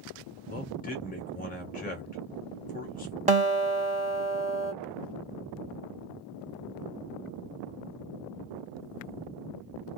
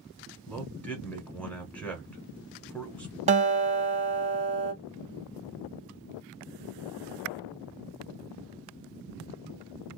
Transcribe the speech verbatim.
Love did make one abject, for it was full.